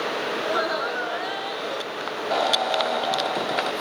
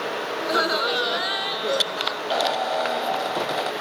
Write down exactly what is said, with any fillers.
(no speech)